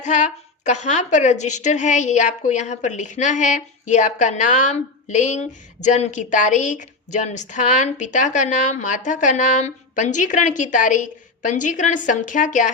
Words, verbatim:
था, कहाँ पर रजिस्टर है ये आपको यहाँ पर लिखना है। ये आपका नाम, लिंग, जन्म की तारीख, जन्म स्थान, पिता का नाम, माता का नाम, पंजीकरण की तारीख, पंजीकरण संख्या क्या